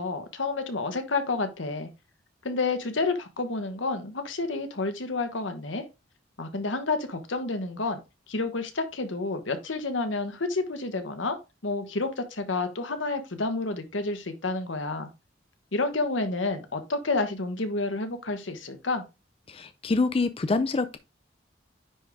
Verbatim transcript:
어, 처음에 좀 어색할 것 같아. 근데 주제를 바꿔보는 건 확실히 덜 지루할 것 같네. 아, 근데 한 가지 걱정되는 건 기록을 시작해도 며칠 지나면 흐지부지 되거나 뭐 기록 자체가 또 하나의 부담으로 느껴질 수 있다는 거야. 이런 경우에는 어떻게 다시 동기부여를 회복할 수 있을까? 기록이 부담스럽게